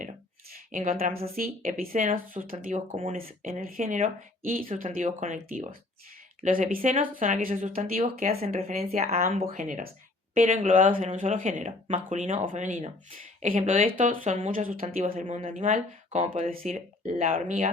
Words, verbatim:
Encontramos así epicenos, sustantivos comunes en el género y sustantivos conectivos. Los epicenos son aquellos sustantivos que hacen referencia a ambos géneros, pero englobados en un solo género, masculino o femenino. Ejemplo de esto son muchos sustantivos del mundo animal, como por decir la hormiga,